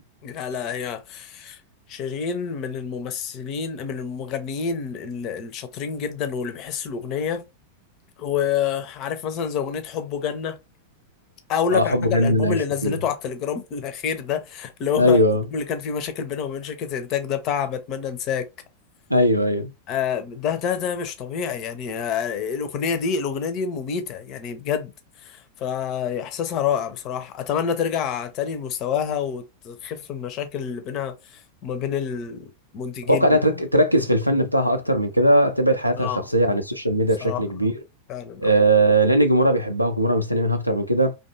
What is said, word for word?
لا لا، هي شيرين من الممثلين، من المغنيين ال- الشاطرين جدا واللي بيحسوا الأغنية. وعارف مثلا زي أغنية حب جنة. أقول لك اه، على حب حاجة، جنة الألبوم اللي نزلته على نسيت. التليجرام الأخير ده، اللي هو الألبوم ايوه، اللي كان فيه مشاكل بينه وبين شركة إنتاج، ده بتاع بتمنى أنساك. ايوه، ايوه. آه، ده ده ده مش طبيعي يعني. آه، الأغنية دي الأغنية دي مميتة يعني بجد. فإحساسها رائع بصراحة. أتمنى ترجع تاني لمستواها وتخف المشاكل اللي بينها وما بين اتوقع انها المنتجين. ترك- تركز في الفن بتاعها اكتر من كده، تبعد حياتها اه الشخصيه عن السوشيال ميديا بشكل صراحة كبير. فعلا اه. آه لان جمهورها بيحبها وجمهورها مستني منها اكتر من كده.